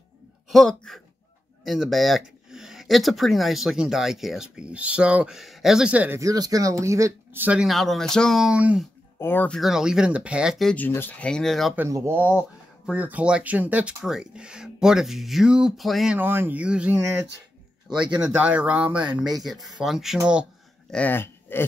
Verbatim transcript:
hook in the back. It's a pretty nice looking die cast piece. So, as I said, if you're just going to leave it setting out on its own, or if you're going to leave it in the package and just hang it up in the wall for your collection, that's great. But if you plan on using it like in a diorama and make it functional, eh, it's